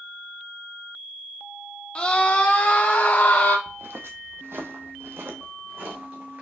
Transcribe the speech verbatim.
(no speech)